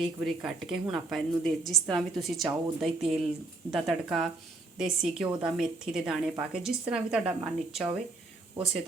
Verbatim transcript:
ਬਰੀਕ ਬਰੀਕ ਕੱਟ ਕੇ ਹੁਣ ਆਪਾਂ ਇਹਨੂੰ ਦੇ ਜਿਸ ਤਰ੍ਹਾਂ ਵੀ ਤੁਸੀਂ ਚਾਹੋ ਉੱਦਾਂ ਹੀ ਤੇਲ ਦਾ ਤੜਕਾ, ਦੇਸੀ ਘਿਓ ਦਾ, ਮੇਥੀ ਦੇ ਦਾਣੇ ਪਾ ਕੇ ਜਿਸ ਤਰ੍ਹਾਂ ਵੀ ਤੁਹਾਡਾ ਮਨ ਇੱਛਾ ਹੋਵੇ ਉਸੇ